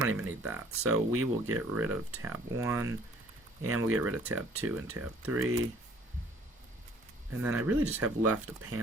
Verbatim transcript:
don't even need that. So we will get rid of tab one, and we'll get rid of tab two and tab three. And then I really just have left a panel